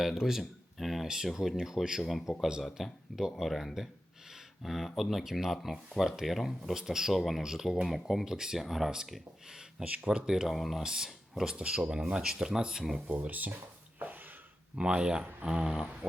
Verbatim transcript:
Друзі, сьогодні хочу вам показати до оренди однокімнатну квартиру, розташовану в житловому комплексі Графський. Значить, квартира у нас розташована на чотирнадцятому поверсі, має